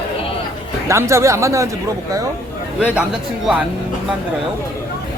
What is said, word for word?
남자 왜 안 만나는지 물어볼까요? 왜 남자친구 안 만들어요?